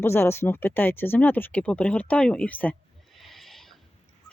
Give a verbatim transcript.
Бо зараз воно впитається земля, трошки попригортаю і все.